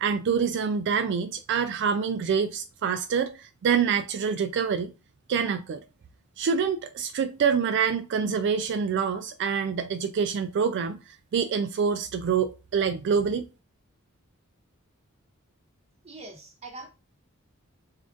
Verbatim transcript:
and tourism damage are harming reefs faster than natural recovery can occur. Shouldn't stricter marine conservation laws and education program be enforced grow, like globally? Yes, I got